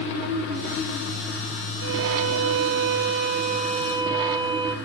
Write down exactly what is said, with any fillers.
(no speech)